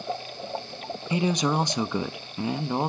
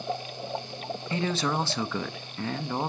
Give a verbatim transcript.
Potatoes are also good, and all